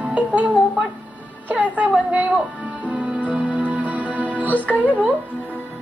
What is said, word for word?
इतनी मुंहफट कैसे बन गई वो? उसका ये रूप